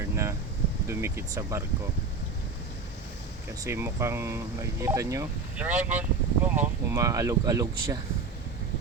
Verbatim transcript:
na dumikit sa barko. Kasi mukhang nakikita nyo umaalog-alog siya.